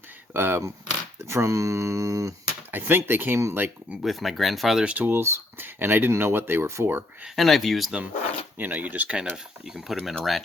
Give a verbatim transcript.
Um, from, I think they came like with my grandfather's tools, and I didn't know what they were for. And I've used them. You know, you just kind of, you can put them in a ratchet